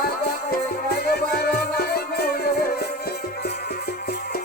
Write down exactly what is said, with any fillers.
(no speech)